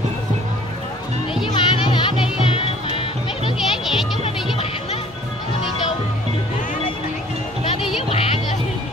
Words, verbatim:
Đi với ba đây hả? Đi mấy đứa kia ở nhà chúng nó đi với bạn đó. Nó đi chung. Nó đi với bạn rồi.